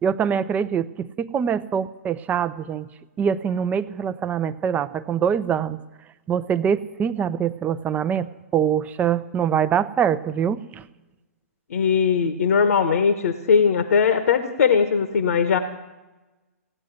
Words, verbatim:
Eu também acredito que se começou fechado, gente, e assim, no meio do relacionamento, sei lá, tá com dois anos, você decide abrir esse relacionamento, poxa, não vai dar certo, viu? E, e normalmente, assim, até, até de experiências assim, mas já